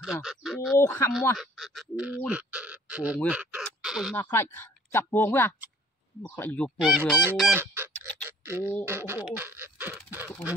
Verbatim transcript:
โอ้คำว่ะโอ้ดิโป่งเว้ยโอ้ยมาใครจับโป่งเว้ยมาใครอยู่โป่งเว้ยโอ้ยโอ้โอ้โอ้